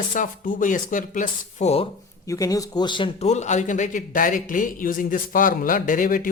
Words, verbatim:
S of two by S square plus four, you can use quotient rule or you can write it directly using this formula. Derivative